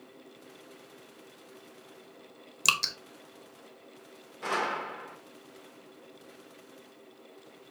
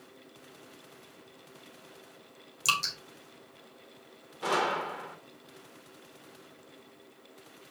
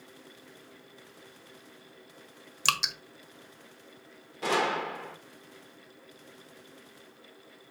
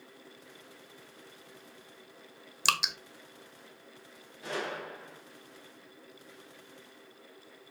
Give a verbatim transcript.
(no speech)